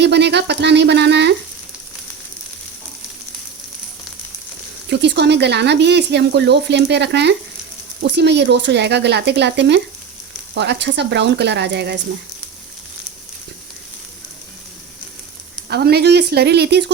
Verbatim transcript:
ये बनेगा, पतला नहीं बनाना है क्योंकि इसको हमें गलाना भी है, इसलिए हमको लो फ्लेम पे रखना है। उसी में ये रोस्ट हो जाएगा गलाते गलाते में और अच्छा सा ब्राउन कलर आ जाएगा इसमें। अब हमने जो ये स्लरी ली थी इसको